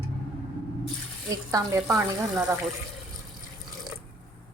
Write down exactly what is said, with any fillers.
एक तांबे पाणी घालणार आहोत.